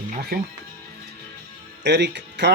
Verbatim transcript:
imagen. Eric Carr.